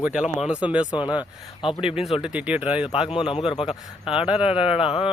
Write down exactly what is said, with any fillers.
குட்டியெல்லாம் மனுஷன் பேசுவானா அப்படி இப்படின்னு சொல்லிட்டு திட்டிடுறாரு. இதை பார்க்கும்போது நமக்கு ஒரு பக்கம் அடடடடா